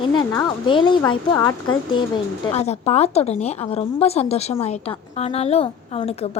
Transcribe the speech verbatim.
என்னன்னா வேலை வாய்ப்பு ஆட்கள் தேவைன்ட்டு. அதை பார்த்த உடனே அவன் ரொம்ப சந்தோஷமாயிட்டான். ஆனாலும் அவனுக்கு